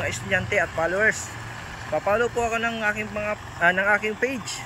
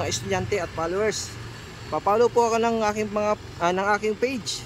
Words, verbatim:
mga estudyante at followers. Pa-follow po ako ng aking mga uh, ng aking page.